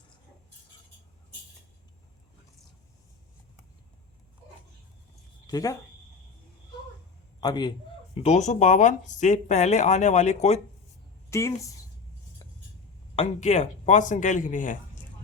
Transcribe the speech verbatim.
ठीक है। अब ये दो सौ बावन से पहले आने वाले कोई तीन अंक पांच संख्या लिखनी है।